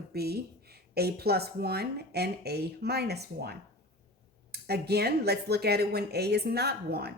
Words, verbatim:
be a plus one and a minus one. Again, let's look at it when a is not one.